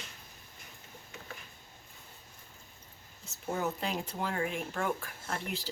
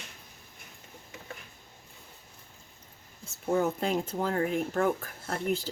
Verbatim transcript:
This poor old thing, it's a wonder it ain't broke. I've used it